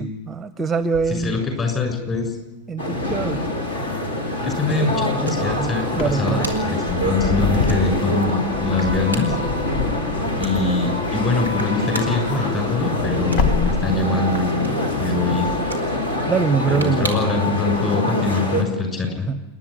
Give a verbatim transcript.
Ah, te salió Si sé lo que en, pasa después, en TikTok. es que me dio mucha curiosidad saber qué Claro, pasaba claro. después, entonces no me quedé con las ganas. Y, y bueno, pues me gustaría seguir comentándolo, pero me están llamando y debo ir. Dale, no hay Pero problema. espero hablar pronto continuar con nuestra charla.